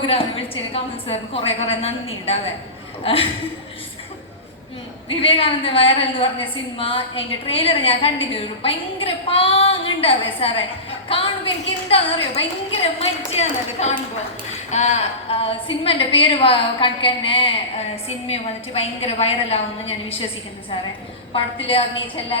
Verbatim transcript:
വിളിച്ചതിന് കമൽ സാറിന് കുറെ കുറെ നന്ദി ഉണ്ടാവേ. വിവേകാനന്ദ വൈറൽ എന്ന് പറഞ്ഞ സിനിമ എന്റെ ട്രെയിലർ ഞാൻ കണ്ടിന്യൂ ഭയങ്കര പാങ്ങുണ്ടാവേ സാറേ. കാണുമ്പോ എനിക്ക് എന്താന്ന് അറിയോ, ഭയങ്കര മജ്ജയാന്നത് കാണുമ്പോ. സിനിമന്റെ പേര് കണക്കന്നെ സിനിമ വന്നിട്ട് ഭയങ്കര വൈറലാവുമെന്ന് ഞാൻ വിശ്വസിക്കുന്നു സാറേ. പടത്തിൽ അഭിനയിച്ച എല്ലാ